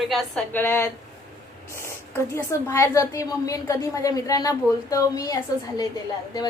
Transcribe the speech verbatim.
बघा सगळ्यात कधी असं बाहेर जाते मम्मी आणि कधी माझ्या मित्रांना बोलतो मी, असं झालंय त्याला. तेव्हा